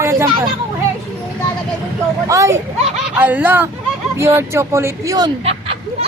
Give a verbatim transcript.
Kaya kung Hershey yung lalagay mo chocolate. Ay! Ala! Pure chocolate yun.